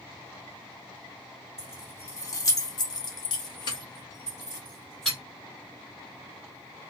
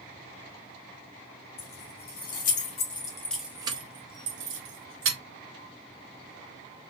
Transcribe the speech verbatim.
(no speech)